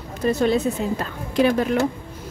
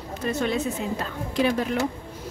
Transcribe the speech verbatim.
tres soles sesenta. ¿Quieren verlo?